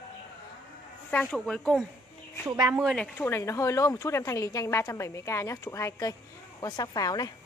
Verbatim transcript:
Sang trụ cuối cùng, trụ ba mươi này, trụ này nó hơi lỗi một chút, em thanh lý nhanh ba trăm bảy mươi k nhá, trụ hai cây, quan sắc pháo này.